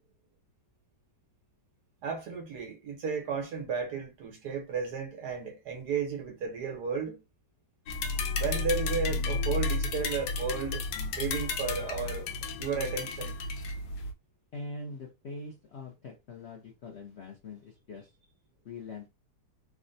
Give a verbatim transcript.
Absolutely. It's a constant battle to stay present and engaged with the real world. When there is a, a whole digital world craving for our your attention. And the pace of technological advancement is just relentless.